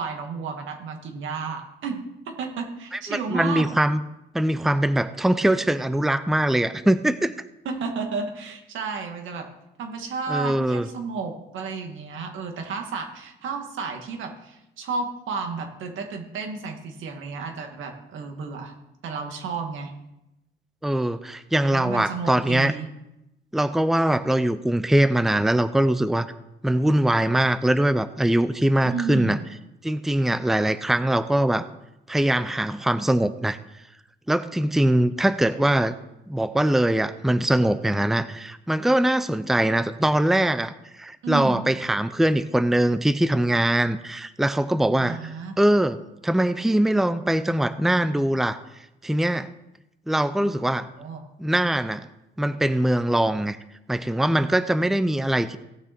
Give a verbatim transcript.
ปล่อยน้องวัวมานะมากินหญ้า ไม่ ชมันมันมาก มีความมันมีความเป็นแบบท่องเที่ยวเชิงอนุรักษ์มากเลยอะ ใช่ มันจะแบบธรรมชาติเงียบสเออ งบ อะไรอย่างเงี้ย เออ แต่ถ้าสะ ถ้าสายที่แบบชอบความแบบตื่นเต้น ๆ แสงสีเสียง อะไรเงี้ย อาจจะแบบ เออ เบื่อ แต่เราชอบไง เออ อย่าเองเราอะ ตอนเนมันสงบดี้ ย เราก็ว่าแบบเราอยู่กรุงเทพมานาน แล้วเราก็รู้สึกว่ามันวุ่นวายมาก แล้วด้วยแบบอายุที่มอืากขึ้นน่ะ ม จริง ๆ อะ หลาย ๆ ครั้งเราก็แบบพยายามหาความสงบนะ แล้วจริง ๆ ถ้าเกิดว่าบอกว่าเลยอะมันสงบอย่างนั้นน่ะ มันก็น่าสนใจนะ ตอนแรกอะอืเราอะไปม ถามเพื่อนอีกคนหนึ่งที่ที่ทำงาน แล้วเขาก็บอกว่า อา "เออ ทำไมพี่ไม่ลองไปจังหวัดน่านดูล่ะ?" ทีเนี้ยเราก็รู้สึกว่า อ๋อ น่านน่ะมันเป็นเมืองรองไง หมายถึงว่ามันก็จะไม่ได้มีอะไรที่